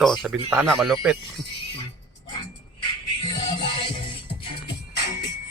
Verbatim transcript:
To, sa bintana, malupit.